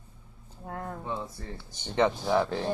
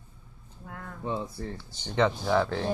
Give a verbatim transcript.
Wow. Well, let's see. She got to that, baby.